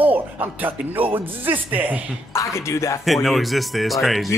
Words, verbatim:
Or I'm talking no existe. I could do that for no you. No existe is crazy.